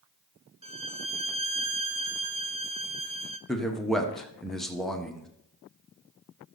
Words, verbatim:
Could have wept in his longing.